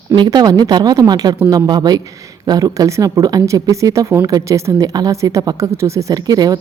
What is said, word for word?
మిగతావన్నీ తర్వాత మాట్లాడుకుందాం బాబాయ్ గారు కలిసినప్పుడు అని చెప్పి సీత ఫోన్ కట్ చేస్తుంది. అలా సీత పక్కకు చూసేసరికి రేవతి